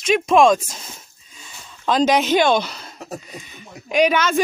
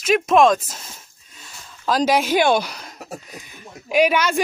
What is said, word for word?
three pots on the hill. It hasn't